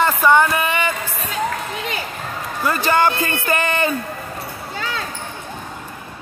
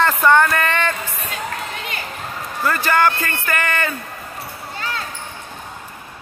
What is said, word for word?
Onyx! Good job, Kingston!